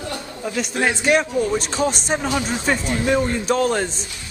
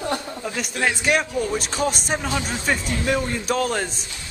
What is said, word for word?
of this next airport, which cost seven hundred fifty million dollars.